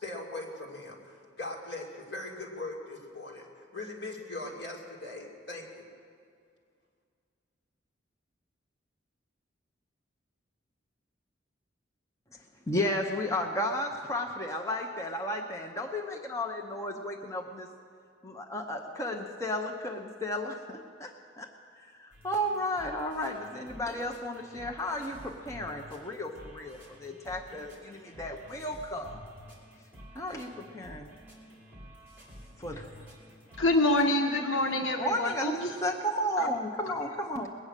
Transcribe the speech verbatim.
Stay away from him. God bless you. Very good word this morning. Really missed you all yesterday. Thank you. Yes, we are God's prophet. I like that. I like that. And don't be making all that noise waking up Miss uh, uh, Cousin Stella. Cousin Stella. all right, all right. Does anybody else want to share? How are you preparing for real, for real, for the attack of the enemy that will come? How are you preparing for that? Good morning. Good morning, everyone. Good morning, Sister. Come on. Come on. Come on.